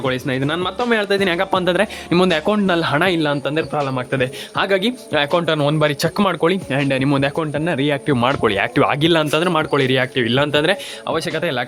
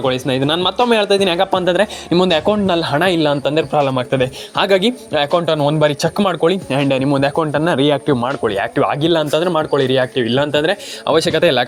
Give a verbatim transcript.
ಸ್ನೇಹಿತರೆ ನಾನು ಮತ್ತೊಮ್ಮೆ ಹೇಳ್ತಾ ಇದ್ದೀನಿ, ಯಾಕಪ್ಪ ಅಂತಂದರೆ ನಿಮ್ಮೊಂದು ಅಕೌಂಟ್ನಲ್ಲಿ ಹಣ ಇಲ್ಲ ಅಂತಂದರೆ ಪ್ರಾಬ್ಲಮ್ ಆಗ್ತದೆ. ಹಾಗಾಗಿ ಅಕೌಂಟನ್ನು ಒಂದು ಬಾರಿ ಚೆಕ್ ಮಾಡ್ಕೊಳ್ಳಿ ಆ್ಯಂಡ್ ನಿಮ್ಮೊಂದು ಅಕೌಂಟನ್ನು ರಿಯಾಕ್ಟಿವ್ ಮಾಡ್ಕೊಳ್ಳಿ. ಆ್ಯಕ್ಟಿವ್ ಆಗಿಲ್ಲ ಅಂತಂದರೆ ಮಾಡ್ಕೊಳ್ಳಿ, ರಿಯಾಕ್ಟಿವ್ ಇಲ್ಲ ಅಂತಂದರೆ ಅವಶ್ಯಕತೆ ಇಲ್ಲ.